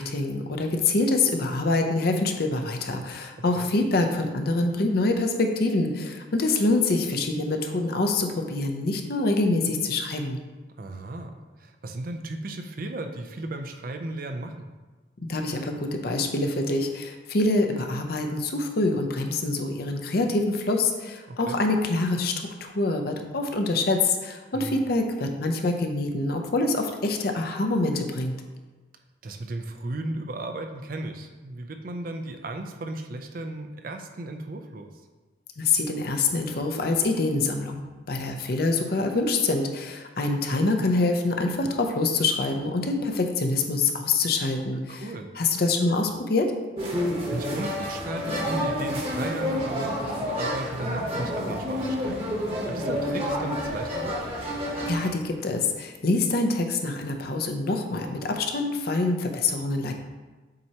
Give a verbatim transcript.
Marketing oder gezieltes Überarbeiten helfen spürbar weiter. Auch Feedback von anderen bringt neue Perspektiven und es lohnt sich, verschiedene Methoden auszuprobieren, nicht nur regelmäßig zu schreiben. Aha. Was sind denn typische Fehler, die viele beim Schreiben lernen machen? Da habe ich aber gute Beispiele für dich. Viele überarbeiten zu früh und bremsen so ihren kreativen Fluss. Auch Okay. eine klare Struktur wird oft unterschätzt und Feedback wird manchmal gemieden, obwohl es oft echte Aha-Momente bringt. Das mit dem frühen Überarbeiten kenne ich. Wie wird man dann die Angst vor dem schlechten ersten Entwurf los? Das sieht den ersten Entwurf als Ideensammlung, bei der Fehler sogar erwünscht sind. Ein Timer kann helfen, einfach drauf loszuschreiben und den Perfektionismus auszuschalten. Cool. Hast du das schon mal ausprobiert? Wenn ich vorm Buch schreibe, kommen die Ideen freier, aber ich arbeite danach nicht ab und schaue stehen. Gibt es da Tricks, damit es leichter wird? Ja, die gibt es. Lies deinen Text nach einer Pause nochmal. Mit Abstand fallen Verbesserungen leicht.